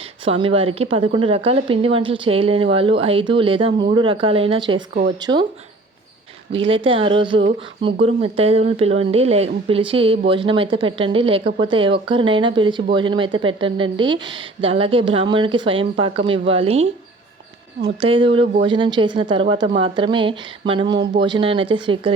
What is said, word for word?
స్వామివారికి పదకొండు రకాల పిండి వంటలు చేయలేని వాళ్ళు ఐదు లేదా మూడు రకాలైనా చేసుకోవచ్చు. వీలైతే ఆ రోజు ముగ్గురు ముత్తైదువులను పిలవండి, లే పిలిచి భోజనం అయితే పెట్టండి. లేకపోతే ఒక్కరినైనా పిలిచి భోజనం అయితే పెట్టండి. అలాగే బ్రాహ్మణునికి స్వయం పాకం ఇవ్వాలి. ముత్తైదువులు భోజనం చేసిన తర్వాత మాత్రమే మనము భోజనాన్ని అయితే స్వీకరి